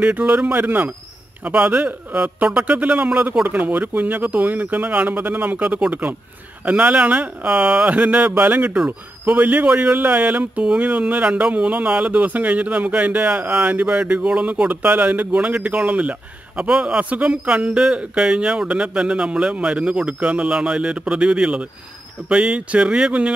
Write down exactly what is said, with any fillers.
വേണ്ടിയിട്ടുള്ളൊരു മരുന്നാണ്. അപ്പോൾ അത് തുടക്കത്തിൽ നമ്മളത് കൊടുക്കണം. ഒരു കുഞ്ഞൊക്കെ തൂങ്ങി നിൽക്കുന്ന കാണുമ്പോൾ തന്നെ നമുക്കത് കൊടുക്കണം, എന്നാലാണ് അതിൻ്റെ ബലം കിട്ടുള്ളൂ. ഇപ്പോൾ വലിയ കോഴികളിലായാലും തൂങ്ങി നിന്ന് രണ്ടോ മൂന്നോ നാലോ ദിവസം കഴിഞ്ഞിട്ട് നമുക്ക് അതിൻ്റെ ആൻറ്റിബയോട്ടിക്കുകളൊന്നും കൊടുത്താൽ അതിൻ്റെ ഗുണം കിട്ടിക്കൊള്ളുന്നില്ല. അപ്പോൾ അസുഖം കണ്ട് കഴിഞ്ഞാൽ ഉടനെ തന്നെ നമ്മൾ മരുന്ന് കൊടുക്കുക എന്നുള്ളതാണ് അതിലൊരു പ്രതിവിധി ഉള്ളത്. ഇപ്പോൾ ഈ ചെറിയ കുഞ്ഞുങ്ങൾ